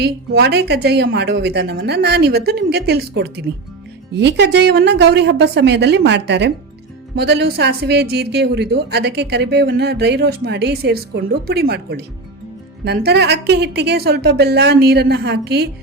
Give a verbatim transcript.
ವಡೆ ಕಜ್ಜಾಯ ಮಾಡುವ ವಿಧಾನವನ್ನ ನಾನಿವತ್ತು ನಿಮ್ಗೆ ತಿಳಿಸ್ಕೊಡ್ತೀನಿ. ಈ ಕಜ್ಜಾಯವನ್ನ ಗೌರಿ ಹಬ್ಬ ಸಮಯದಲ್ಲಿ ಮಾಡ್ತಾರೆ. ಮೊದಲು ಸಾಸಿವೆ ಜೀರಿಗೆ ಹುರಿದು ಅದಕ್ಕೆ ಕರಿಬೇವನ್ನ ಡ್ರೈ ರೋಸ್ಟ್ ಮಾಡಿ ಸೇರಿಸ್ಕೊಂಡು ಪುಡಿ ಮಾಡ್ಕೊಳ್ಳಿ. ನಂತರ ಅಕ್ಕಿ ಹಿಟ್ಟಿಗೆ ಸ್ವಲ್ಪ ಬೆಲ್ಲ ನೀರನ್ನ ಹಾಕಿ